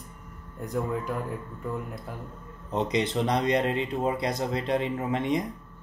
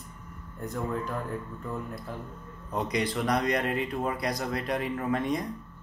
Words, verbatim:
as a waiter at Butol, Nepal. Okay, so now we are ready to work as a waiter in Romania?